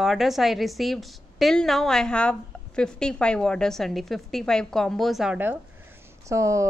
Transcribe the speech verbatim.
orders I received till now I have fifty-five orders and fifty-five combos order. So